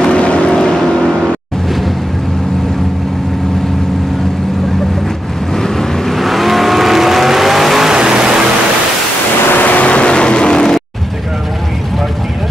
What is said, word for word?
(no speech)